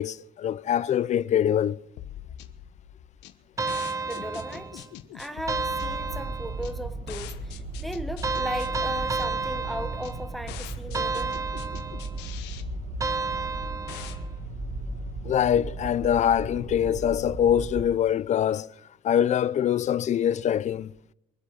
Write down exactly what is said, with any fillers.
look absolutely incredible. The Dolomites? I have seen some photos of those. They look like uh, something out of a fantasy novel. Right, and the hiking trails are supposed to be world class. I would love to do some serious trekking.